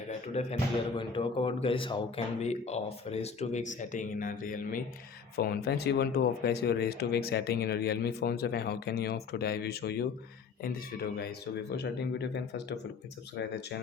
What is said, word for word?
Today when we are going to talk about guys how can we off raise to wake setting in a Realme phone. Friends, you want to off guys your raise to wake setting in a Realme phone, so how can you off? Today I will show you in this video guys. So before starting video, can first of all please subscribe the channel